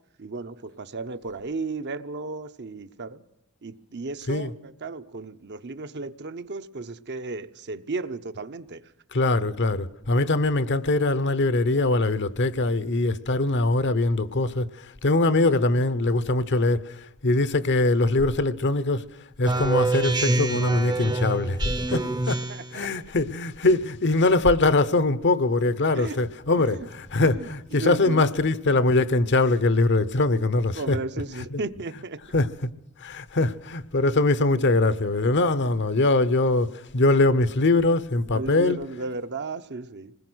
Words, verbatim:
Y bueno, pues pasearme por ahí, verlos y claro. Y, y eso, Sí, claro, con los libros electrónicos, pues es que se pierde totalmente. claro, claro. A mí también me encanta ir a una librería o a la biblioteca y, y estar una hora viendo cosas. Tengo un amigo que también le gusta mucho leer y dice que los libros electrónicos es como hacer el sexo con una muñeca hinchable. Y, y no le falta razón un poco, porque claro, se- hombre, quizás es más triste la muñeca hinchable que el libro electrónico, no lo sé. Hombre, sí, sí. Por eso me hizo mucha gracia. Me dice, no, no, no, yo, yo, yo leo mis libros en papel. Libros de verdad, sí, sí.